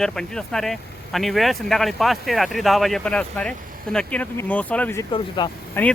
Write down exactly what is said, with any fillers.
हजार पंचवीस असणार आहे आणि वेळ संध्याकाळी पाच ते रात्री दहा वाजेपर्यंत असणार आहे. तर नक्की ना तुम्ही महोत्सवाला व्हिजिट करू शकता. आणि